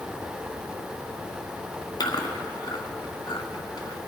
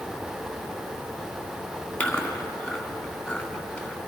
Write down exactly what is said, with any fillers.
(no speech)